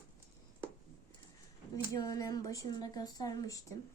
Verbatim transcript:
Videonun en başında göstermiştim.